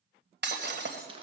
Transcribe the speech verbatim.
(no speech)